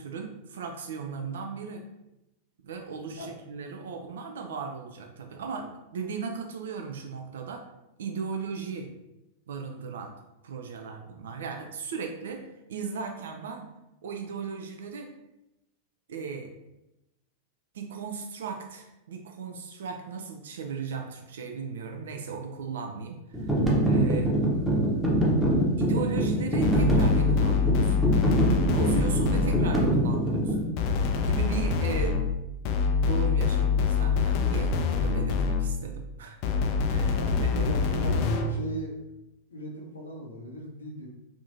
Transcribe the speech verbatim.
türün fraksiyonlarından biri. Ve oluş şekilleri o. Bunlar da var olacak tabii. Ama dediğine katılıyorum şu noktada. İdeoloji barındıran projeler bunlar. Yani sürekli izlerken ben o ideolojileri e, deconstruct, deconstruct nasıl çevireceğim Türkçe'yi bilmiyorum. Neyse onu kullanmayayım. E, ideolojileri tekrar bozuyorsun ve tekrar kullandırıyorsun. Gibi bir e, durum yaşamak zaten diye belirtmek istedim. Şeyi üretim falan olabilir, değil mi?